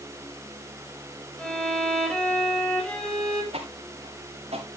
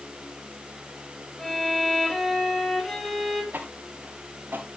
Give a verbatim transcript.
(no speech)